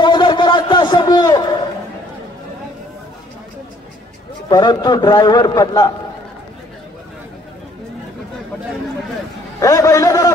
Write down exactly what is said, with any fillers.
ओझरकरांचा समूह, परंतु ड्रायव्हर पडला. हे बैल